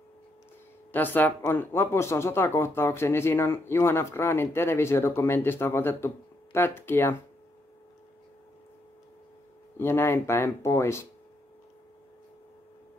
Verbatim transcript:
Tässä on, lopussa on sotakohtauksia, niin siinä on Johan af Granin televisiodokumentista otettu pätkiä. Ja näin päin pois.